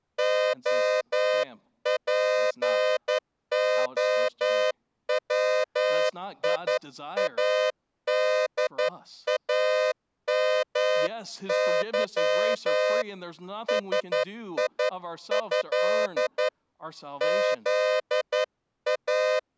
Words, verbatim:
and says, ma'am, that's not how it's supposed to be. That's not God's desire for us. Yes, his forgiveness and grace are free, and there's nothing we can do of ourselves to earn our salvation.